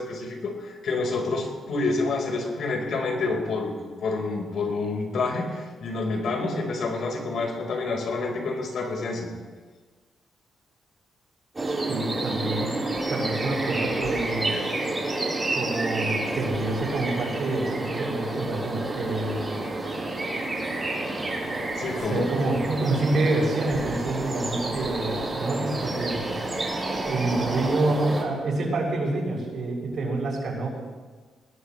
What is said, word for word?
específico que nosotros pudiésemos hacer eso genéticamente o por, por, un, por un traje y nos metamos y empezamos así como a descontaminar solamente con nuestra presencia. Parque de los Niños, eh, tenemos las canoas,